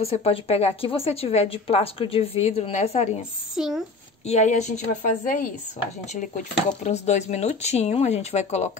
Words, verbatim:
Você pode pegar aqui, você tiver de plástico de vidro, né, Sarinha? Sim. E aí, a gente vai fazer isso. A gente liquidificou por uns dois minutinhos. A gente vai colocar